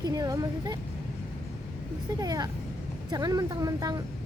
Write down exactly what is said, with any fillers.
gini loh, maksudnya maksudnya kayak jangan mentang-mentang